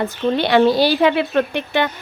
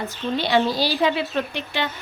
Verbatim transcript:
কাজ করলে আমি এইভাবে প্রত্যেকটা